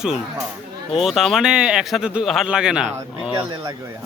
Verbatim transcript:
শুন ও তার মানে একসাথে হাট লাগে না।